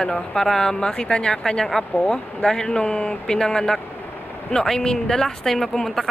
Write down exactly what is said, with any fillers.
ano, para makita niya kanyang apo dahil nung pinanganak, no, I mean, the last time na pumunta